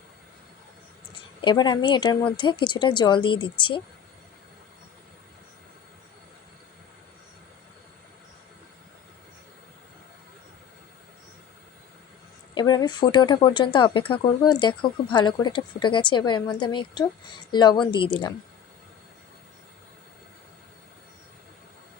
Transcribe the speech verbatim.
এবার আমি এটার মধ্যে কিছুটা জল দিয়ে দিচ্ছি। এবার আমি ফুটে ওঠা পর্যন্ত অপেক্ষা করব। দেখো খুব ভালো করে এটা ফুটে গেছে। এবার এর মধ্যে আমি একটু লবণ দিয়ে দিলাম।